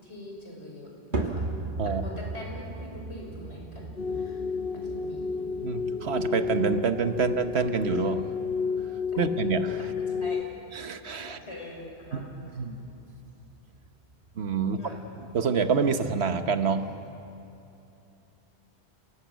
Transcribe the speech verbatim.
Thì chờ người nhiềuแบบโอ้เต้นๆไม่รู้ไปอยู่ตรงไหนกันอาจจะมีอืมเขาอาจจะไปเต้นเต้นเต้นเต้นเต้นเต้นกันอยู่หรือเปล่าเรื่องอะไรเนี่ยใช่เออเนาะอืมแล้วส่วนใหญ่ก็ไม่มีศาสนากันเนาะ